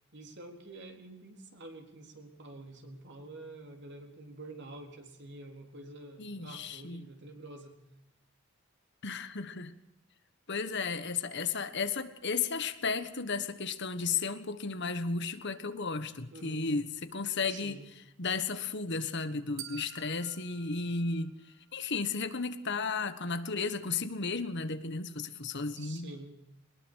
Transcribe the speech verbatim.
Isso é o que é impensável aqui em São Paulo. Em São Paulo é a galera com burnout, assim, é uma coisa ah, Ixi. horrível, tenebrosa. Pois é, essa, essa, essa, esse aspecto dessa questão de ser um pouquinho mais rústico é que eu gosto, Uhum. que você consegue Sim. dar essa fuga, sabe, do do estresse e, e, enfim, se reconectar com a natureza, consigo mesmo, né, dependendo se você for sozinho. Sim.